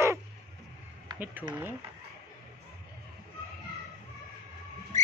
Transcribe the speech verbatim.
मिठू